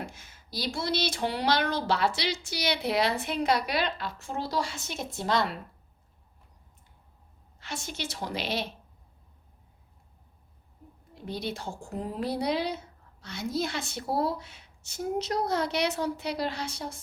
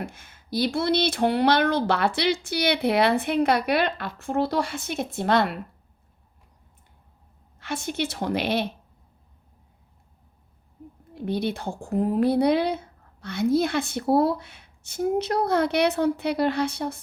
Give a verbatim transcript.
이분이 정말로 맞을지에 대한 생각을 앞으로도 하시겠지만 하시기 전에 미리 더 고민을 많이 하시고 신중하게 선택을 하셨으면